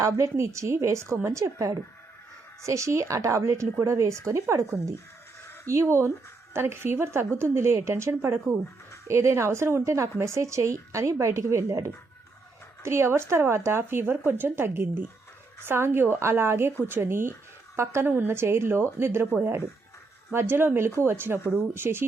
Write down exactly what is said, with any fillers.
టాబ్లెట్ని ఇచ్చి వేసుకోమని చెప్పాడు. శశి ఆ టాబ్లెట్ను కూడా వేసుకొని పడుకుంది. ఈవోన్ తనకి ఫీవర్ తగ్గుతుందిలే, టెన్షన్ పడకు, ఏదైనా అవసరం ఉంటే నాకు మెసేజ్ చెయ్యి అని బయటికి వెళ్ళాడు. త్రీ అవర్స్ తర్వాత ఫీవర్ కొంచెం తగ్గింది. సాంగ్యో అలాగే కూర్చొని పక్కన ఉన్న చైర్లో నిద్రపోయాడు. మధ్యలో మెలకు వచ్చినప్పుడు శశి